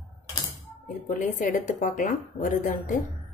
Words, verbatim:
இது இப்போ லேசாக எடுத்து பார்க்கலாம் வருதான்ட்டு.